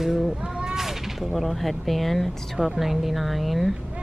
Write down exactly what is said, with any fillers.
The little headband, it's twelve ninety-nine.